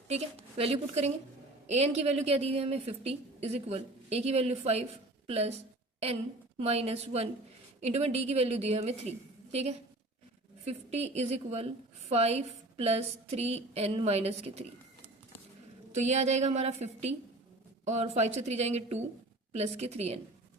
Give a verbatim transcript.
ठीक है, value put करेंगे। ए एन की वैल्यू क्या दी है हमें फिफ्टी इज इक्वल ए की value five plus N minus one into में डी की वैल्यू दी है हमें थ्री। ठीक है, fifty is equal five plus three N minus के थ्री, तो ये आ जाएगा हमारा फिफ्टी और फाइव से थ्री जाएंगे टू प्लस के थ्री एन।